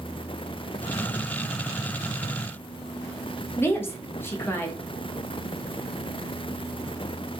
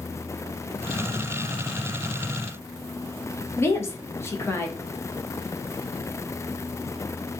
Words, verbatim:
"Bibbs!" she cried.